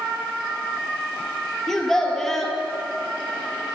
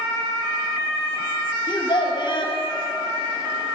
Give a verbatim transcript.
You go, Bill.